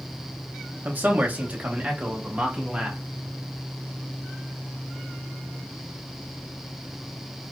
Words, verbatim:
From somewhere seemed to come an echo of a mocking laugh.